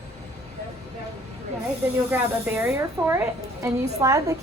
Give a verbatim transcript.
Right, then you'll grab a barrier for it and you slide the